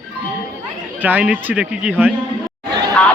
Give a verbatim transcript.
Try নিচ্ছি, দেখি কি হয়।